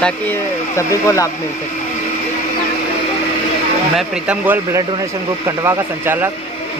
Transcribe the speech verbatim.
ताकि सभी को लाभ मिल सके। मैं प्रीतम Goyal, blood donation group Khandwa का संचालक।